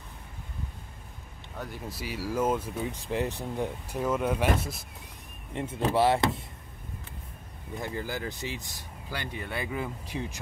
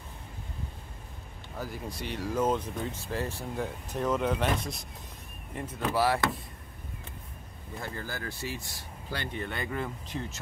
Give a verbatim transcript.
As you can see, loads of boot space in the Toyota Avensis. Into the back, you have your leather seats, plenty of legroom, two